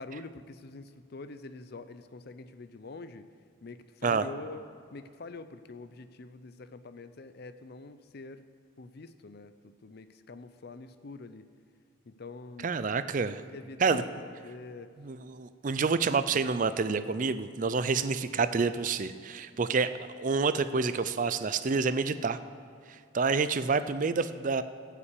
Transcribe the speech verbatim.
barulho, é. porque se os instrutores eles, eles conseguem te ver de longe, meio que tu falhou, ah. meio que tu falhou, porque o objetivo desses acampamentos é, é tu não ser o visto, né? Tu, tu meio que se camuflar no escuro ali. Então... Caraca! Cara, um dia eu vou te chamar pra você ir numa trilha comigo, nós vamos ressignificar a trilha pra você. Porque uma outra coisa que eu faço nas trilhas é meditar. Então a gente vai pro meio da... da